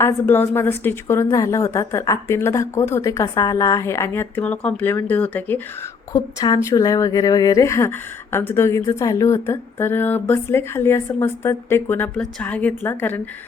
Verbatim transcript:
आज ब्लाऊज माझा स्टिच करून झाला होता, तर आत्तींना दाखवत होते कसा आला आहे आणि आत्ती मला कॉम्प्लिमेंट देत होत्या की खूप छान शिवलाय वगैरे वगैरे आमच्या दोघींचं चालू होतं. तर बसले खाली असं मस्त टेकून आपला चहा घेतला, कारण